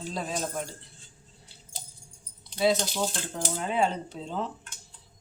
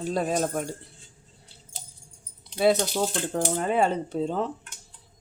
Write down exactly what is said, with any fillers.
நல்ல வேலைப்பாடு. லேசாக சோப்பு எடுக்கிறதுனாலே அழுகு போயிடும்.